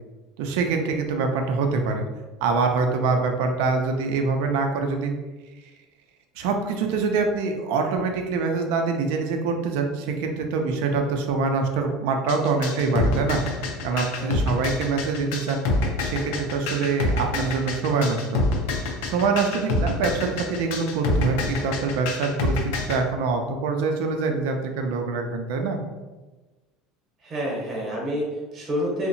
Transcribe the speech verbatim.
তো সেক্ষেত্রে কিন্তু ব্যাপারটা হতে পারে। আবার হয়তোবা ব্যাপারটা যদি এভাবে না করে যদি সবকিছুতে যদি আপনি অটোমেটিক্যালি মেসেজ না দিয়ে নিজে, নিজে করতে চান, সেক্ষেত্রে তো বিষয়টা আপনার সময় নষ্টের মাত্রাও তো অনেকটাই বাড়ে, তাই না? কারণ আপনি যদি সবাইকে মেসেজ দিতে চান, সেক্ষেত্রে তো আসলে আপনার জন্য সময় নষ্ট। সময় নষ্ট ঠিক না, ব্যবসার খাতিরে এগুলো করতে হয়। কিন্তু আপনার ব্যবসার পরিস্থিতিটা এখনো অত পর্যায়ে চলে যায়নি যে আপনি একটা লোক রাখবেন, তাই না? হ্যাঁ, হ্যাঁ। আমি শুরুতে